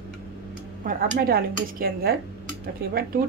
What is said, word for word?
और अब मैं डालूंगी इसके अंदर तकरीबन टू